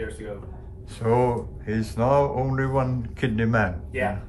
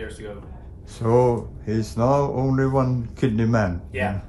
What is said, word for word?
years ago. So he's now only one kidney man. Yeah.